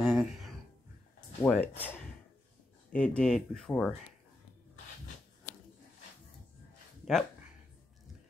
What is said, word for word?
than what it did before. Yep.